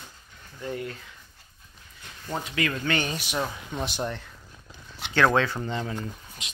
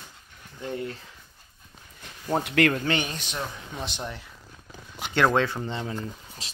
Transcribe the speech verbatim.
they want to be with me, so unless I get away from them and